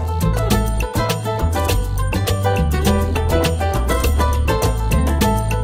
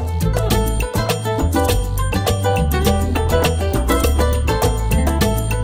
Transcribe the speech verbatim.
(no speech)